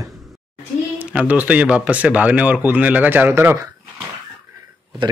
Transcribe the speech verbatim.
अब दोस्तों ये वापस से भागने और कूदने लगा चारों तरफ।